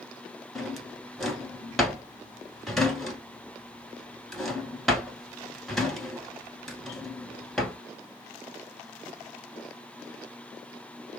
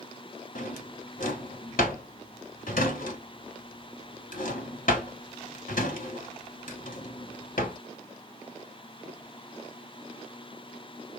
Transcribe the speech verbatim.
(no speech)